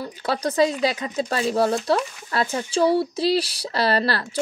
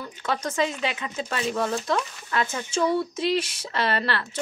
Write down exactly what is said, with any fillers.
কত সাইজ দেখাতে পারি বলো তো? আচ্ছা চৌত্রিশ না